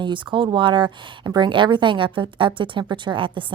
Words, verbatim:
Use cold water and bring everything up, up to temperature at the same time.